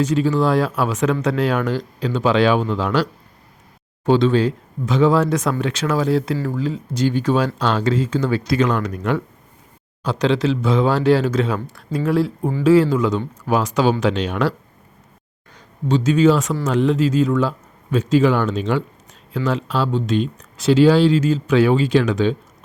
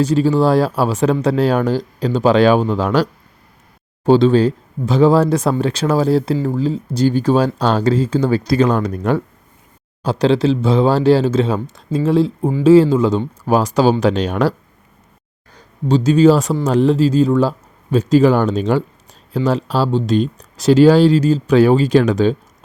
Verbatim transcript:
ിരിക്കുന്നതായ അവസരം തന്നെയാണ് എന്ന് പറയാവുന്നതാണ്. പൊതുവെ ഭഗവാന്റെ സംരക്ഷണ വലയത്തിനുള്ളിൽ ജീവിക്കുവാൻ ആഗ്രഹിക്കുന്ന വ്യക്തികളാണ് നിങ്ങൾ. അത്തരത്തിൽ ഭഗവാന്റെ അനുഗ്രഹം നിങ്ങളിൽ ഉണ്ട് എന്നുള്ളതും വാസ്തവം തന്നെയാണ്. ബുദ്ധിവികാസം നല്ല രീതിയിലുള്ള വ്യക്തികളാണ് നിങ്ങൾ. എന്നാൽ ആ ബുദ്ധി ശരിയായ രീതിയിൽ പ്രയോഗിക്കേണ്ടത്